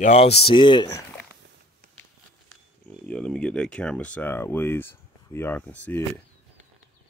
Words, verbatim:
Y'all see it? Yeah, let me get that camera sideways so y'all can see it.